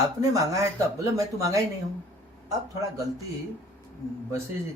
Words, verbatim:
आपने मांगा है तब, बोले मैं तो मांगा ही नहीं हूँ। अब थोड़ा गलती बसे